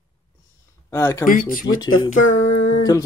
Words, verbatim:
Uh, it comes Boots with, with YouTube. The fur. It comes